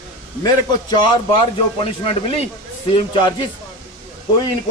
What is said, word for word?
मेरे को चार बार जो पनिशमेंट मिली, सेम चार्जेस, कोई इनको